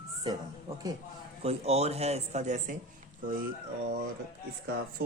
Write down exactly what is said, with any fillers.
Seven. Okay, कोई और है इसका, जैसे कोई और इसका